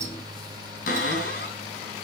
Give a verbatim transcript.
(no speech)